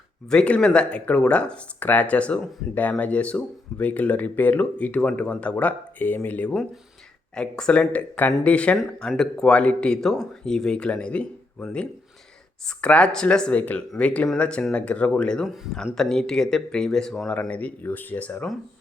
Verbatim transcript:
Vehicle మీద ఎక్కడ కూడా స్క్రాచెస్, డ్యామేజెస్, వెహికల్లో రిపేర్లు ఇటువంటివంతా కూడా ఏమీ లేవు. ఎక్సలెంట్ కండిషన్ అండ్ క్వాలిటీతో ఈ వెహికల్ అనేది ఉంది. స్క్రాచ్లెస్ వెహికల్, వెహికల్ మీద చిన్న గిర్ర కూడా లేదు. అంత నీట్గా అయితే ప్రీవియస్ ఓనర్ అనేది యూస్ చేశారు.